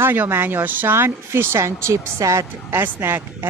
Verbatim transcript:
Hagyományosan fish and chipset esznek